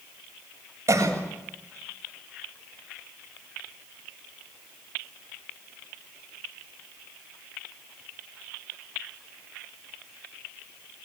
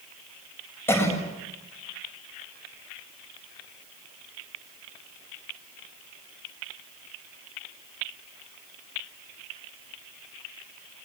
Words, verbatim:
(no speech)